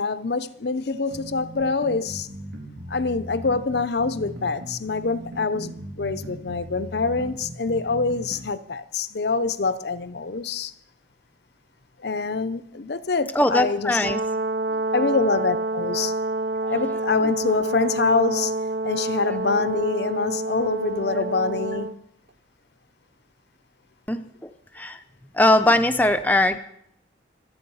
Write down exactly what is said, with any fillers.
have much many people to talk about is, I mean, I grew up in a house with pets. My grand I was raised with my grandparents, and they always had pets. They always loved animals, and that's it. Oh, that's I just nice. I really love animals. Every I went to a friend's house, and she had a bunny, and I was all over the little bunny. Uh, bunnies are, are